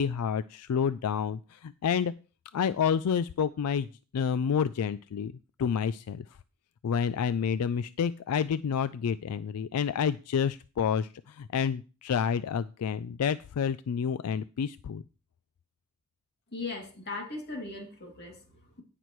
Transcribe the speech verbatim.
heart slowed down, and I also spoke my uh, more gently to myself. When I made a mistake, I did not get angry, and I just paused and tried again. That felt new and peaceful. Yes, that is the real progress.